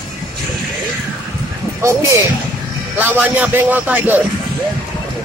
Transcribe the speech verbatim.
Oke, lawannya Bengal Tiger.